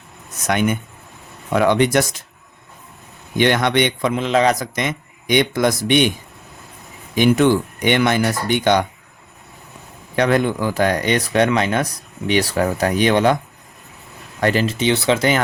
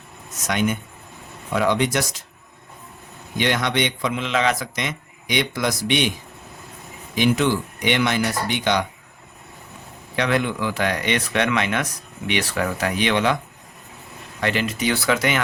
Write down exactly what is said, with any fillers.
Sign ए। और अभी just ये यहाँ पे एक फार्मूला लगा सकते हैं, ए प्लस बी इंटू ए माइनस बी का क्या वैल्यू होता है, ए स्क्वायर माइनस बी स्क्वायर होता है। ये वाला आइडेंटिटी यूज़ करते हैं।